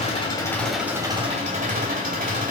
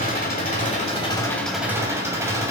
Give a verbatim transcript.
(no speech)